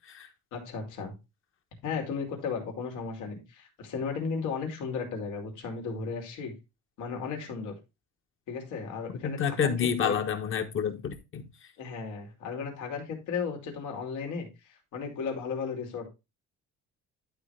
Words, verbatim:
আচ্ছা আচ্ছা। হ্যাঁ, তুমি করতে পারবো, কোনো সমস্যা নেই। আর সেন্ট মার্টিন কিন্তু অনেক সুন্দর একটা জায়গা, বুঝছো, আমি তো ঘুরে আসছি, মানে অনেক সুন্দর। ঠিক আছে, আর এটা ওখানে তো একটা থাকার দ্বীপ ক্ষেত্রে, আলাদা মনে হয় পুরোপুরি। হ্যাঁ, আর ওখানে থাকার ক্ষেত্রেও হচ্ছে তোমার অনলাইনে অনেকগুলো ভালো ভালো রিসোর্ট